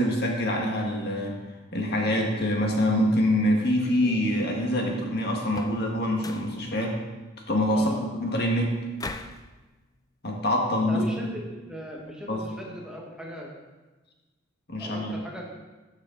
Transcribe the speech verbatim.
مسجل عليها ال- الحاجات. مثلا ممكن في في أجهزة إلكترونية أصلا موجودة جوه المستشفيات بتبقى متوصلة عن طريق النت، بس هتتعطل انا مش شايف ال- مش شايف بس المستشفيات هتبقى افضل حاجه، مش او اكتر عارف. حاجه